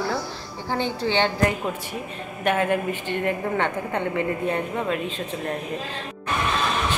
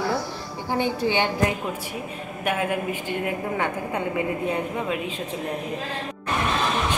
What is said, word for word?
এখানে একটু air dry করছি, দেখা যাক বৃষ্টি যদি একদম না থাকে তাহলে মেলে দিয়ে আসবো, আবার রিসও চলে আসবে।